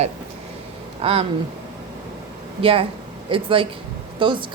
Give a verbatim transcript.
Um, yeah, it's like those